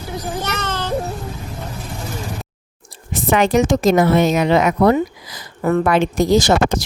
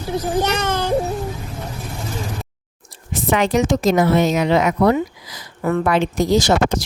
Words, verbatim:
cycle তো কেনা হয়ে গেল, এখন বাড়িতে গিয়ে সব কিছু